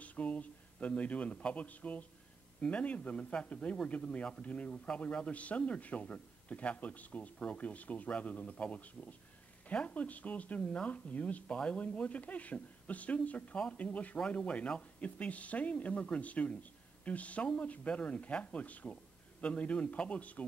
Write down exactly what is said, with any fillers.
schools than they do in the public schools. Many of them, in fact, if they were given the opportunity, would probably rather send their children to Catholic schools, parochial schools, rather than the public schools. Catholic schools do not use bilingual education. The students are taught English right away. Now, if these same immigrant students do so much better in Catholic school than they do in public school,